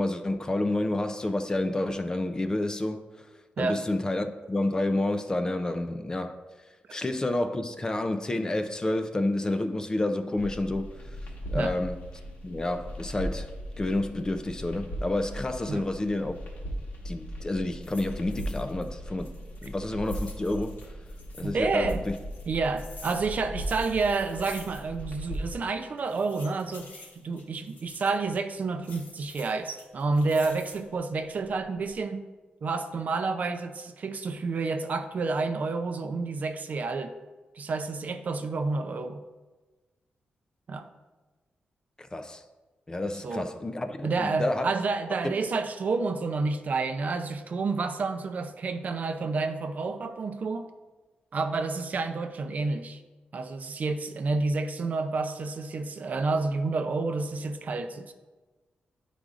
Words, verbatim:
also einen Call um neun Uhr hast, so was ja in Deutschland gang und gäbe ist, so. Dann bist du Ja. in Thailand um drei Uhr morgens da, ne? Und dann, ja, schläfst du dann auch bis, keine Ahnung, zehn, elf, zwölf, dann ist dein Rhythmus wieder so komisch und so. Ja. Ähm, ja, ist halt gewinnungsbedürftig so, ne? Aber es ist krass, dass in Brasilien auch die, also ich komme nicht auf die Miete klar, hundert, fünfundfünfzig, was ist immer hundertfünfzig Euro? Das ist ja Äh, wirklich, ja, also ich, ich zahle hier, sage ich mal, äh, das sind eigentlich hundert Euro, ne? Also du, ich, ich zahle hier sechshundertfünfzig Reais. Ähm, der Wechselkurs wechselt halt ein bisschen. Du hast normalerweise, kriegst du für jetzt aktuell einen Euro so um die sechs Real. Das heißt, es ist etwas über hundert Euro. Ja, krass. Ja, das ist krass. so. Habt ihr, Der, da also da, da, da ist halt Strom und so noch nicht dabei, ne? Also Strom, Wasser und so, das hängt dann halt von deinem Verbrauch ab und so. Aber das ist ja in Deutschland ähnlich. Also es ist jetzt, ne, die sechshundert was, das ist jetzt, äh, also die hundert Euro, das ist jetzt kalt.